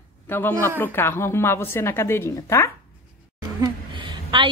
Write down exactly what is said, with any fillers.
Então vamos lá pro carro, arrumar você na cadeirinha, tá? Aí